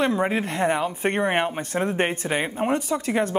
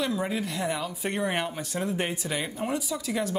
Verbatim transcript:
I'm ready to head out. I'm figuring out my set of the day today. I wanted to talk to you guys about